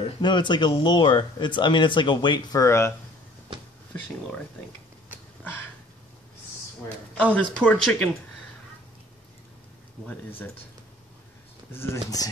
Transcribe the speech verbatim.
No, it's like a lure. It's, I mean, it's like a weight for a fishing lure, I think. I swear. Oh, this poor chicken. What is it? This is insane.